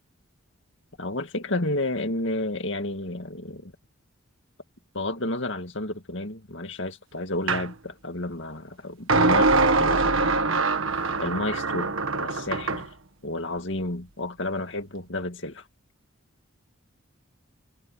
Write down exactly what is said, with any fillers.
هو الفكرة إن إن يعني يعني بغض النظر عن ليساندرو تونالي، معلش عايز كنت عايز أقول لاعب قبل ما المايسترو الساحر والعظيم وأكتر لاعب أنا بحبه دافيد سيلفا.